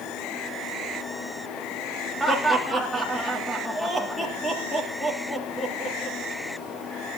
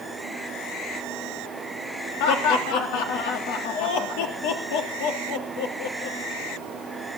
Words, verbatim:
(no speech)